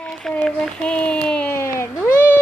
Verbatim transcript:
Over here.